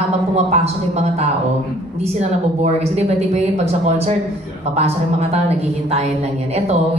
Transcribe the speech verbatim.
Habang pumapasok yung mga tao, hindi sila nabobore. Kasi di ba, di ba pag sa concert, papasok yung mga tao, naghihintayin lang yan. Ito,